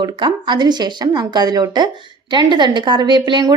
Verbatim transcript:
കൊടുക്കാം. അതിനുശേഷം നമുക്ക് അതിലോട്ട് രണ്ട് തണ്ട് കറിവേപ്പിലയും കൂടി